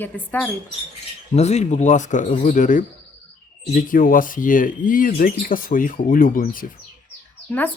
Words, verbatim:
ста риб. Назвіть, будь ласка, види риб, які у вас є, і декілька своїх улюбленців. У нас